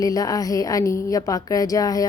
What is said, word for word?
आहे आणि या पाकळ्या ज्या आहे